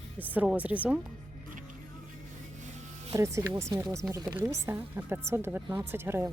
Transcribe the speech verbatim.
з розрізом. тридцять восьмий розмір дивлюся, на п'ятсот дев'ятнадцять гривень.